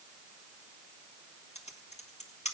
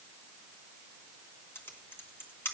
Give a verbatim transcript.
(no speech)